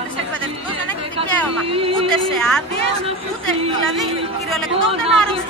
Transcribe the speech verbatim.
Της εκπαιδευτικός δεν έχει δικαίωμα ούτε σε άδειες, ούτε δηλαδή κυριολεκτών δεν άρρωση.